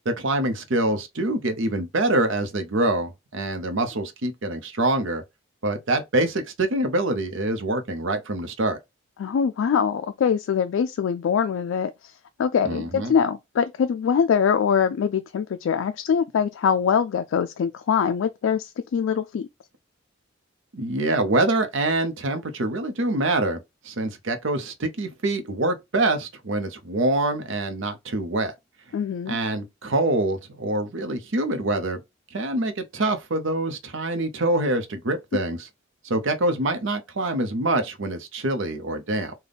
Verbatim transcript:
Their climbing skills do get even better as they grow and their muscles keep getting stronger, but that basic sticking ability is working right from the start. Oh, wow. Okay, so they're basically born with it. Okay, good to hmm know. But could weather or maybe temperature actually affect how well geckos can climb with their sticky little feet? Yeah, weather and temperature really do matter since geckos' sticky feet work best when it's warm and not too wet. Mm-hmm. And cold or really humid weather can make it tough for those tiny toe hairs to grip things. So geckos might not climb as much when it's chilly or damp.